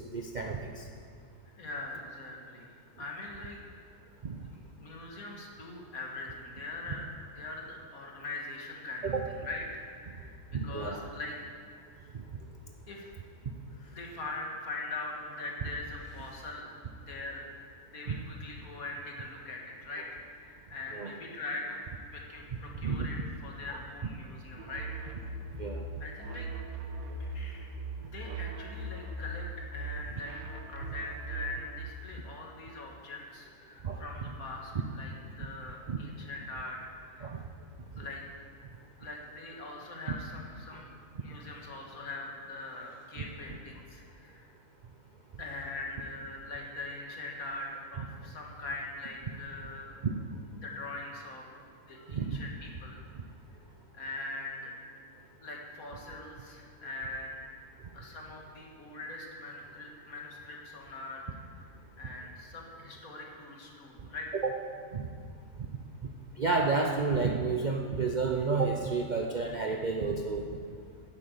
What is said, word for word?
these kind of things. Yeah, exactly. I mean, like museums do everything. They are they are the organization kind of thing, right? Because Yeah. like if they find find out that there is a fossil there, they will quickly go and take a look at it, right? And Yeah. maybe try to procu- procure it for their own museum, right? Yeah. I think like they actually like collect and then protect and display all these objects from the past, like the ancient art, like like they also have some some museums also have the cave paintings and uh, like the ancient art of some kind, like uh, the drawings of the ancient people and like fossils and uh, some of the oldest manuscri- manuscripts on earth and some historic tools too, right? Yeah, that's true. Like museum preserve, you know, history, culture, and heritage also.